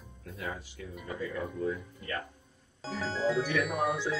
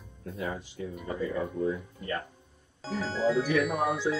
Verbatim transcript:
Yeah, this game is very ugly. Yeah. Why does he hit no, I'm saying?